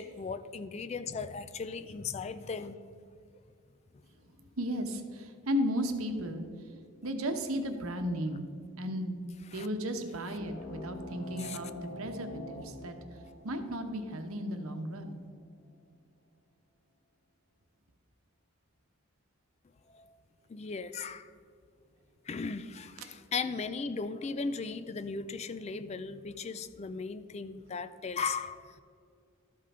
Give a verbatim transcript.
what ingredients are actually inside them. Yes, and most people, they just see the brand name and they will just buy it without thinking about the preservatives that might not be healthy in the long run. Yes, and many don't even read the nutrition label, which is the main thing that tells